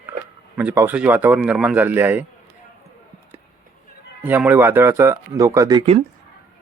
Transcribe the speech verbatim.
म्हणजे पावसाचे वातावरण निर्माण झालेले आहे. यामुळे वादळाचा धोका देखील